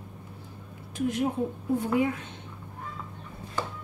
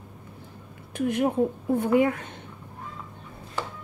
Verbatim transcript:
toujours ouvrir